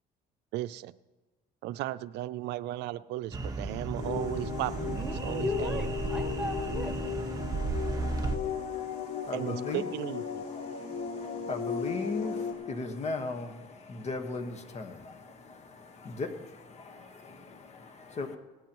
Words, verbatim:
Listen, sometimes the gun you might run out of bullets, but the ammo always popping. It's always ammo. And it's quick and easy. I believe it is now Devlin's turn. De- so.